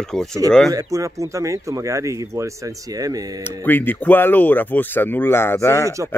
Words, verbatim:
il corso, sì, però, è, pure, eh? è pure un appuntamento, magari chi vuole stare insieme. Quindi qualora fosse annullata, sì,